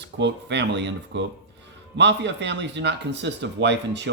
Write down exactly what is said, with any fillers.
quote, family, end of quote. Mafia families do not consist of wife and children.